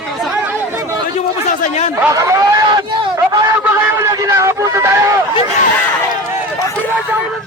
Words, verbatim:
Medyo mapasasan yan. Mga kababayan! Kabayan ba kayo na ginakapuso tayo?